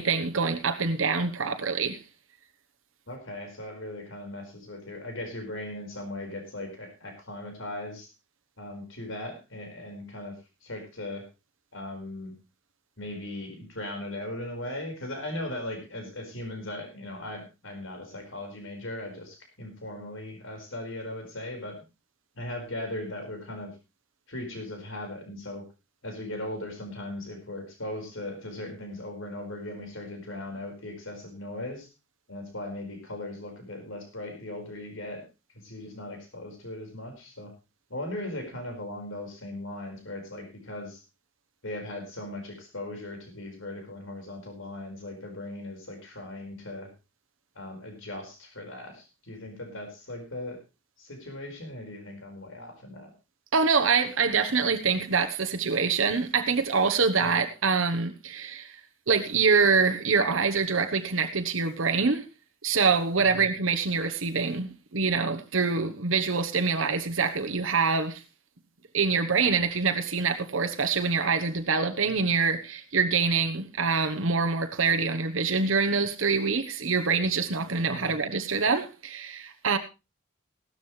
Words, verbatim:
thing going up and down properly. Okay, so it really kind of messes with your, I guess your brain in some way gets like acclimatized um, to that and, and kind of start to um, maybe drown it out in a way. Because I know that like as, as humans, I, you know, I, I'm not a psychology major. I just informally uh, study it, I would say. But I have gathered that we're kind of creatures of habit. And so as we get older, sometimes if we're exposed to, to certain things over and over again, we start to drown out the excessive noise. And that's why maybe colors look a bit less bright the older you get, because you're just not exposed to it as much. So I wonder, is it kind of along those same lines where it's like because they have had so much exposure to these vertical and horizontal lines, like their brain is like trying to um, adjust for that. Do you think that that's like the situation, or do you think I'm way off in that? Oh no, I, I definitely think that's the situation. I think it's also that um, like your your eyes are directly connected to your brain. So whatever information you're receiving, you know, through visual stimuli is exactly what you have in your brain. And if you've never seen that before, especially when your eyes are developing and you're you're gaining um, more and more clarity on your vision during those three weeks, your brain is just not going to know how to register them. Uh,